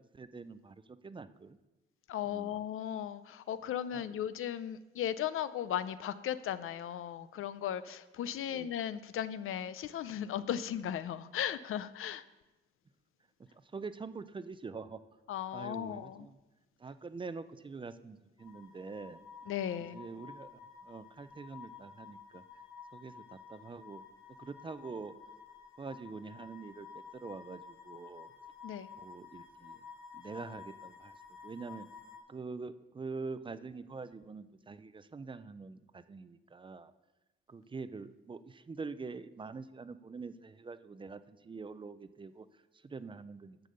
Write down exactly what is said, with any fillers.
세대는 바로 쫓겨날걸? 음. 어, 어, 그러면 아, 요즘 예전하고 많이 바뀌었잖아요. 그런 걸 예. 보시는 부장님의 시선은 어떠신가요? 속에 천불 터지죠. 아유, 이거 어, 좀 다 끝내놓고 집에 갔으면 좋겠는데, 이제 네. 우리가 어, 칼퇴근을 딱 하니까 속에서 답답하고, 또 그렇다고 도와주고니 하는 일을 빼들어 와가지고, 네. 뭐 이렇게 내가 하겠다고 할 수도 없고, 왜냐하면 그, 그 과정이 도와주고는 또 자기가 성장하는 과정이니까, 그 기회를 뭐 힘들게 많은 시간을 보내면서 해가지고 내 같은 지위에 올라오게 되고 수련을 하는 거니까